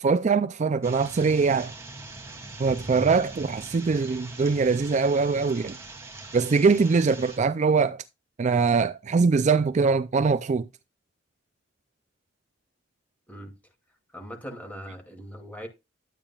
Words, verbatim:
فقلت يا عم اتفرج، انا هخسر ايه يعني؟ فاتفرجت وحسيت الدنيا لذيذه قوي قوي قوي يعني. بس جلت بليجر برضه، عارف اللي هو انا حاسس بالذنب وكده، وانا وأنا مبسوط. مم. عامة أنا النوعية